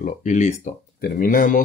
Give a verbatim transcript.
y listo. Terminamos.